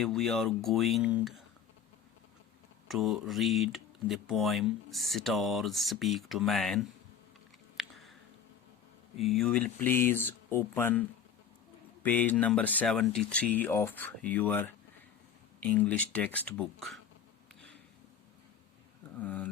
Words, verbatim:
We are going to read the poem Stars Speak to Man. You will please open page number seventy-three of your English textbook. Uh,